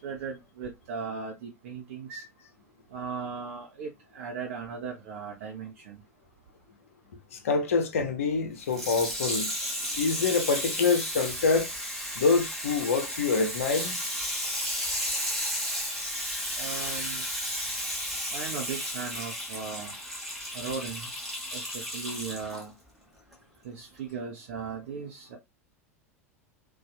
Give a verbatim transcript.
threaded with uh, the paintings, uh, it added another uh, dimension. Sculptures can be so powerful. Is there a particular sculptor, those who work you admire? Um, I am a big fan of uh, Rodin, especially uh, his figures. Uh, these